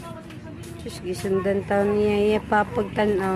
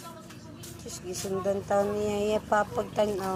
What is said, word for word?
Sus, gisundan taon niya iya papagtanaw.